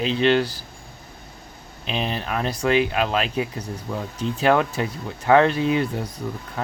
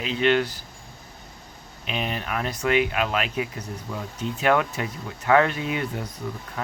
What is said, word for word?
pages, and honestly I like it because it's well detailed, tells you what tires you use, those little